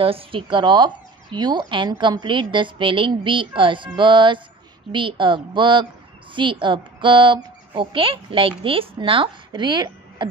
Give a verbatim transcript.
the sticker of you and complete the spelling. B as bus, B a bug, C a cup. Okay, like this. Now read